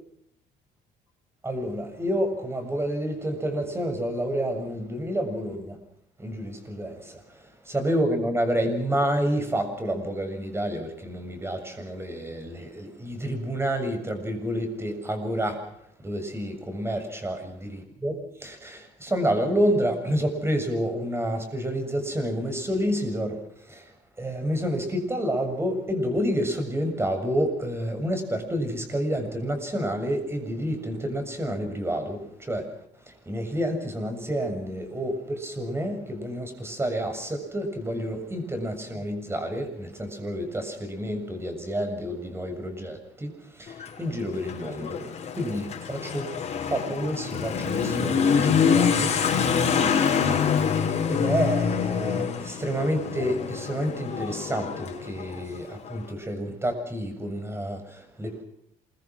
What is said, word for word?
Allora, io come avvocato di diritto internazionale sono laureato nel duemila a Bologna in giurisprudenza. Sapevo che non avrei mai fatto l'avvocato in Italia perché non mi piacciono le, le, i tribunali, tra virgolette, agorà, dove si commercia il diritto. Sono andato a Londra, mi sono preso una specializzazione come solicitor, eh, mi sono iscritto all'albo e dopodiché sono diventato eh, un esperto di fiscalità internazionale e di diritto internazionale privato, cioè i miei clienti sono aziende o persone che vogliono spostare asset, che vogliono internazionalizzare, nel senso proprio di trasferimento di aziende o di nuovi progetti, in giro per il mondo. Quindi faccio, fatto questo, faccio questo. È estremamente, estremamente interessante perché appunto c'hai contatti con uh, le